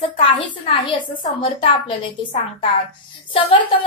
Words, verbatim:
तर काहीच नाही असं समर्थ आपल्याला इथे सांगतात. समर्थ